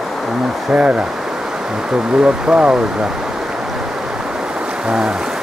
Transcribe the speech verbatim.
Buonasera, ho avuto la pausa. Ah.